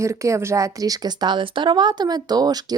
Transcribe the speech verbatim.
Огірки вже трішки стали староватими, то шкірку